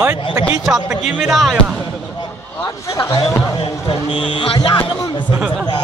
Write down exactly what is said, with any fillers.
เฮ้ยตะกี้ช็อตตะกี้ไม่ได้ว่ะหายากนะมึง